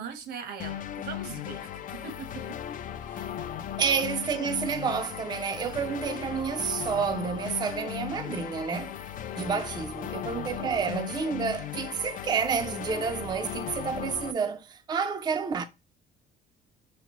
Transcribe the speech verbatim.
Antes, né? Aí ela, vamos ver. É, eles têm esse negócio também, né? Eu perguntei pra minha sogra, minha sogra é minha madrinha, né? De batismo. Eu perguntei pra ela, Dinda, o que, que você quer, né? De Dia das Mães, o que, que você tá precisando? Ah, não quero nada.